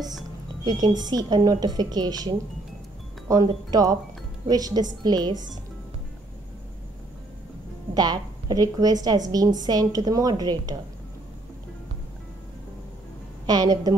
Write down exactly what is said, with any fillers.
You can see a notification on the top which displays that a request has been sent to the moderator. And if the